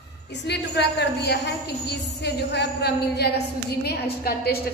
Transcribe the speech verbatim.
इसलिए टुकड़ा कर दिया है क्योंकि इससे जो है पूरा मिल जाएगा सूजी में, इसका टेस्ट